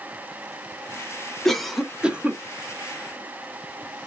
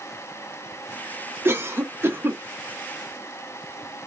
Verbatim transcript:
(no speech)